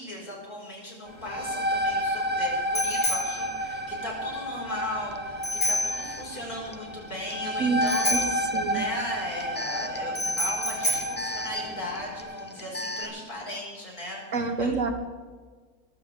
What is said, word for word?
famílias atualmente não passam também sobre é, por isso, acho que está tudo normal, que está tudo funcionando muito bem, no entanto, né, é, é, há uma disfuncionalidade, vamos dizer assim, transparente, né? É verdade.